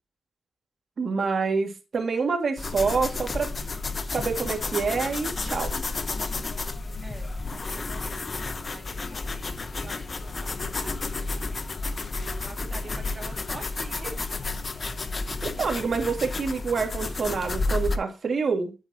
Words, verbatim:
Mas também uma vez só, só pra saber como é que é e tchau. É, exatamente. Aí eu acho que eu avisaria, eu avisaria pra tirar uma fotinha. Então, amigo, mas você que liga o ar-condicionado quando tá frio.